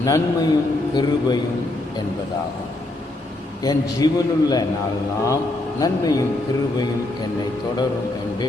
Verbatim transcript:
நன்மையும் கிருபையும் என்பதாகும். என் ஜீவனுள்ள நாளெல்லாம் நன்மையும் கிருபையும் என்னை தொடரும் என்று